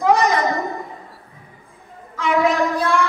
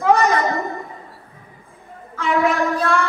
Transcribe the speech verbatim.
Mulai lagu awalnya